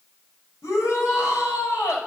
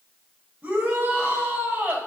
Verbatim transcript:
(no speech)